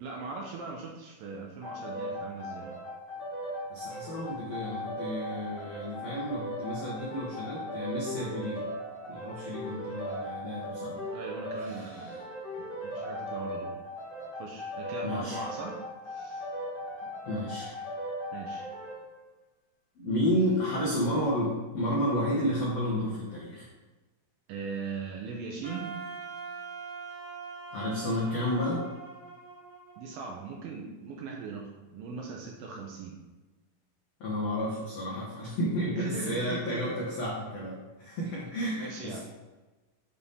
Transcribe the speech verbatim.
لا ما اعرفش بقى، ما شفتش في ألفين وعشرة الدنيا كانت عامله ازاي. بس حاسس انا كنت يعني كنت يعني فاهم، كنت مثلا اديت له اوبشنات يعني ميسي سيرفي، ما اعرفش ليه كنت بقى يعني ده بصراحه. ايوه انا كمان مش حاجه تطلع من دول. خش كده أربعة ماشي أربعة صح؟ ماشي. ماشي. مين حارس المرمى المرمى الوحيد اللي خد بالون دور في التاريخ؟ آه... ليفيا شين. عارف سنة كام بقى؟ دي صعبة، ممكن ممكن نحلي رقم نقول مثلا ستة وخمسين. انا ما اعرفش بصراحة ف... بس هي انت اجابتك صح كده. ماشي يا عم.